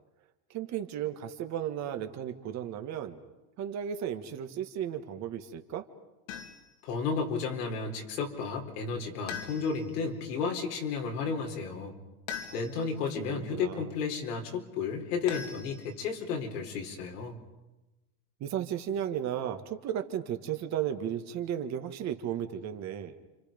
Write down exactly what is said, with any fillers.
캠핑 중 가스버너나 랜턴이 고장나면 현장에서 임시로 쓸 수 있는 방법이 있을까? 버너가 고장나면 즉석밥, 에너지밥, 통조림 등 비화식 식량을 활용하세요. 랜턴이 꺼지면 휴대폰 플래시나 촛불, 헤드랜턴이 대체 수단이 될 수 있어요. 비상식 식량이나 촛불 같은 대체 수단을 미리 챙기는 게 확실히 도움이 되겠네.